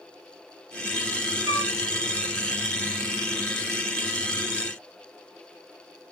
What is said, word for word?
(no speech)